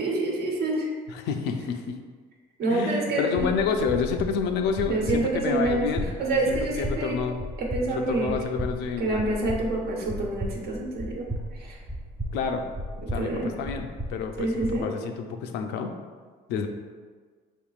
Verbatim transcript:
Sí, sí, sí, sí. No, pero es Pero es un buen que, negocio, yo siento que es un buen negocio, yo siento siento que que me es va un a ir negocio. bien, O sea, es que siento yo que el siempre retorno, he el pensado retorno va a ser que, menos de que un la año. empresa de tu papá es súper exitosa, entonces digo, Claro, o sea, mi papá está pero, bien, pero sí, pues sí, mi papá se sí. siente un poco estancado desde